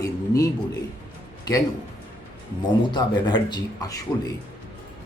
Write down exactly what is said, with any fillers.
এমনি বলে কেন মমতা ব্যানার্জি আসলে